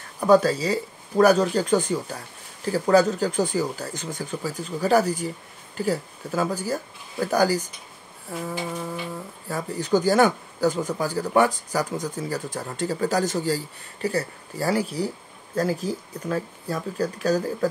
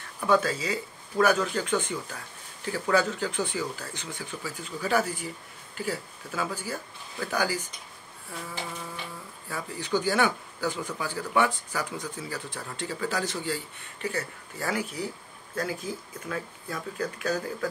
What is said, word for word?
अब बताइए पूरा जोड़ के एक सौ अस्सी होता है, ठीक है, पूरा जोड़ के एक सौ अस्सी होता है, इसमें से एक सौ पैंतीस को घटा दीजिए, ठीक है, कितना बच गया पैंतालीस। यहाँ पे इसको दिया ना, दस में से पाँच गया तो पाँच, सात में से तीन गया तो चार, ठीक है, पैंतालीस हो गया ये, ठीक है। तो यानी कि यानी कि इतना यहाँ पे क्या क्या देते